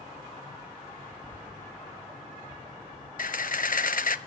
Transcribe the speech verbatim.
(no speech)